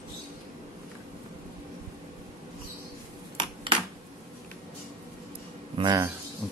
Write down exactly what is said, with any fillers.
Nah,